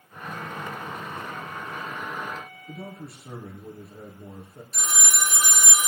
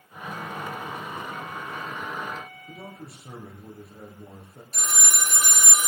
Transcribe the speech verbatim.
The doctor's servant would have had more effect.